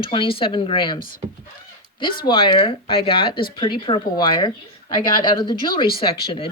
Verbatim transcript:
twenty-seven grams. This wire I got, this pretty purple wire, I got out of the jewelry section.